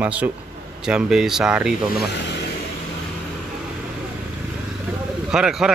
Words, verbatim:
Masuk Jambe Sari teman-teman. Horek horek.